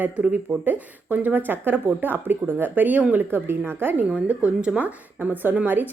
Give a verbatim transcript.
துருவி போட்டு கொஞ்சமாக சக்கரை போட்டு அப்படி கொடுங்க. பெரியவங்களுக்கு அப்படின்னாக்கா நீங்கள் வந்து கொஞ்சமாக நம்ம சொன்ன மாதிரி